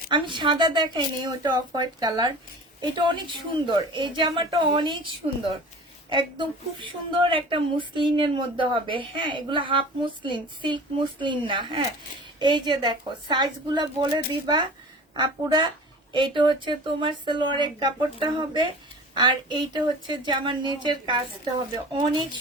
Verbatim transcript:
আমি সাদা দেখাইনি, ওটা অফ হোয়াইট কালার। এটা অনেক সুন্দর, এই জামাটা অনেক সুন্দর, একদম খুব সুন্দর একটা মুসলিনের মধ্যে হবে। হ্যাঁ, এগুলো হাফ মুসলিন, সিল্ক মুসলিন না। হ্যাঁ, এই যে দেখো সাইজ গুলা বলে দিবা আপুরা। এইটা হচ্ছে তোমার সালোয়ারের কাপড়টা হবে, আর এইটা হচ্ছে জামার নিচের কাজটা হবে। অনেক